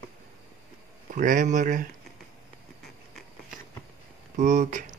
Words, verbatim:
grammar book